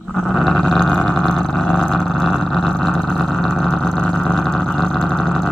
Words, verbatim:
(no speech)